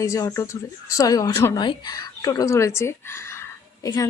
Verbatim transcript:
এই যে অটো ধরে, সরি অটো নয়, টোটো ধরেছে। এখান